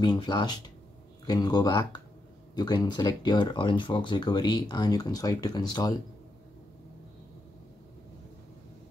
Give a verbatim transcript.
being flashed. You can go back, you can select your OrangeFox recovery and you can swipe to install.